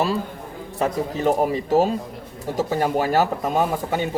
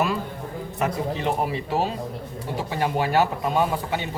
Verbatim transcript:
satu kilo ohm itu untuk penyambungannya pertama masukkan input